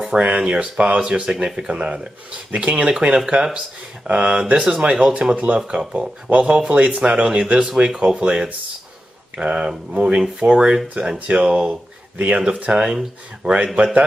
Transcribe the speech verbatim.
friend, your spouse, your significant other. The King and the Queen of Cups, uh, this is my ultimate love couple. Well, hopefully it's not only this week, hopefully it's uh, moving forward until the end of time, right? But that